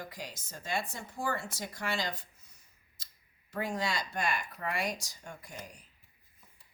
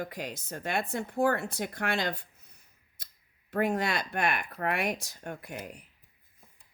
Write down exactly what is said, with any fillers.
Okay, so that's important to kind of bring that back, right? Okay.